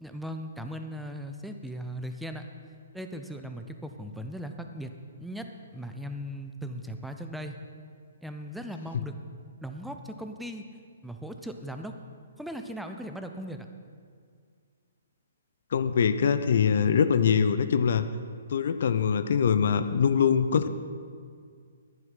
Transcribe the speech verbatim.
Dạ vâng, cảm ơn ờ, sếp vì ờ, lời khen ạ. Đây thực sự là một cái cuộc phỏng vấn rất là khác biệt nhất mà em từng trải qua trước đây. Em rất là mong được đóng góp cho công ty và hỗ trợ giám đốc. Không biết là khi nào em có thể bắt đầu công việc ạ? Công việc á, thì ờ, rất là nhiều. Nói chung là tôi rất cần là cái người mà luôn luôn có